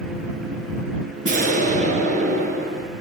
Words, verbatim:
(no speech)